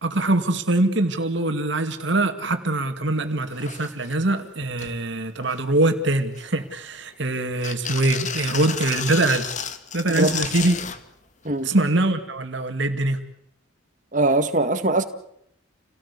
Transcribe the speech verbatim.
اكتر حاجه بخصص فيها يمكن ان شاء الله، واللي اللي عايز اشتغلها حتى انا كمان مقدم على تدريب فيها في الاجازه، آه، تبع رواد تاني. آه، اسمه ايه؟ آه، رواد آه، داتا اناليسيس. داتا اناليسيس دي مم. تسمع عنها ولا ولا ولا ايه الدنيا؟ آه، اسمع اسمع اسمع